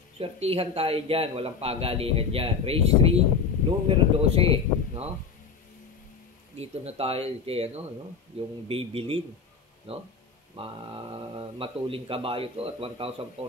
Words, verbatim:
Swertihan tayo dyan, walang pagalingan dyan. Race three, numero twelve, no? Dito na tayo, kaya, ano, no? Yung Babyline, no? Ma matuling kabayo to at one thousand four